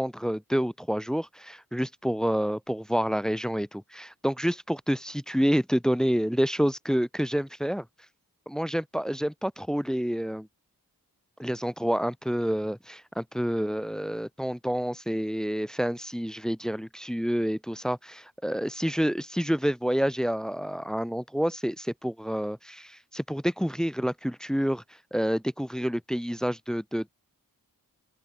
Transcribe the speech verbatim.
prendre deux ou trois jours juste pour, euh, pour voir la région et tout. Donc, juste pour te situer et te donner les choses que, que j'aime faire. Moi, j'aime pas, j'aime pas trop les, euh, les endroits un peu, euh, un peu euh, tendance et fancy, je vais dire luxueux et tout ça. Euh, si je, si je vais voyager à, à un endroit, c'est, c'est pour, euh, c'est pour découvrir la culture, euh, découvrir le paysage de, de,